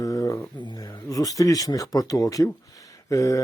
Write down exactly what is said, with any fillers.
зустрічних потоків.